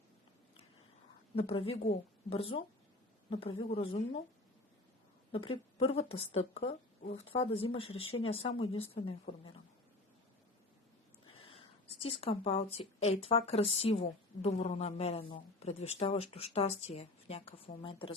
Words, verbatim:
Направи го бързо, направи го разумно, направи първата стъпка в това да взимаш решения само единствено информирано. Стискам палци. Ей, това красиво, добронамерено, предвещаващо щастие в някакъв момент,